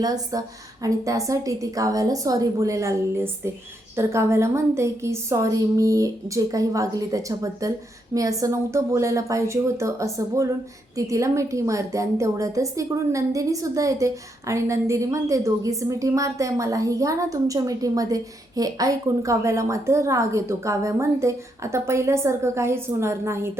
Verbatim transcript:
असतं आणि त्यासाठी ती काव्याला सॉरी बोलायला आलेली असते. तर काव्याला म्हणते की सॉरी, मी जे काही वागले त्याच्याबद्दल मी असं नव्हतं बोलायला पाहिजे होतं, असं बोलून ती तिला मिठी मारते. आणि तेवढ्यातच तिकडून नंदिनीसुद्धा येते आणि नंदिनी म्हणते दोघीच मिठी मारते, मलाही घ्या ना तुमच्या मिठीमध्ये. हे ऐकून काव्याला मात्र राग येतो. काव्या म्हणते आता पहिल्यासारखं काहीच होणार नाही.